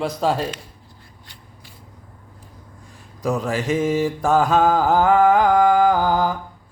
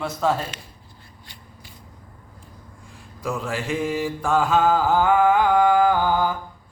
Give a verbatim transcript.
बसता है। तो रहे तहाँ